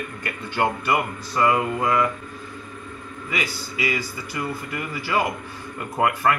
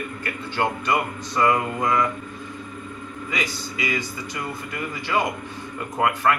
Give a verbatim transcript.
and get the job done. So uh, this is the tool for doing the job, and quite frankly